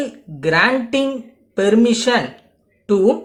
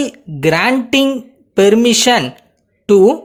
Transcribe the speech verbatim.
granting permission to